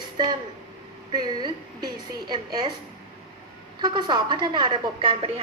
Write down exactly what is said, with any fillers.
System หรือ บี ซี เอ็ม เอส ธกส.พัฒนาระบบการบริหาร